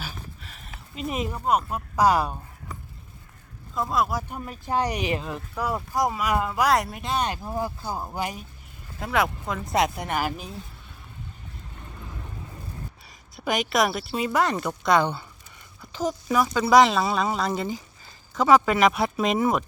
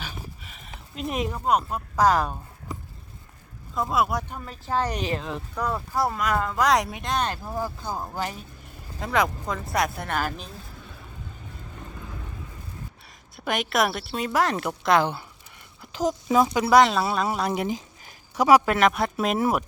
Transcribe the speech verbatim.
พี่นีเขาบอกว่าเปล่าเขาบอกว่าถ้าไม่ใช่เออก็เข้ามาไหว้ไม่ได้เพราะว่าเขาเอาไว้สำหรับคนศาสนานี้สมัยก่อนก็จะมีบ้านเก่าๆเขาทุบเนาะเป็นบ้านหลังๆๆอย่างนี้เขามาเป็นอพาร์ตเมนต์หมด